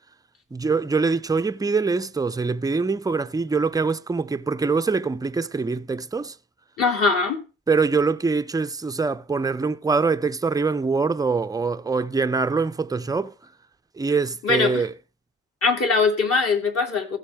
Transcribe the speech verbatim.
Yo, yo le he dicho, oye, pídele esto, o sea, y le pide una infografía y yo lo que hago es como que, porque luego se le complica escribir textos, Ajá. pero yo lo que he hecho es, o sea, ponerle un cuadro de texto arriba en Word o, o- o llenarlo en Photoshop y Bueno, este, aunque la última vez me pasó algo